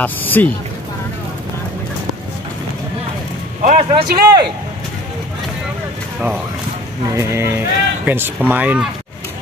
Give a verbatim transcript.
Asih. Oh, sebelah sini. Oh, ini bench pemain.